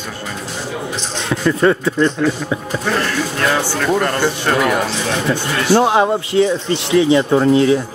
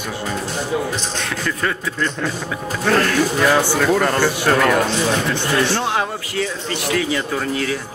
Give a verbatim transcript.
Я слегка разочарован, да. Ну, а вообще впечатление о турнире?